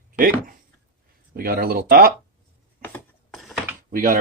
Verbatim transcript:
Okay, we got our little top. We got our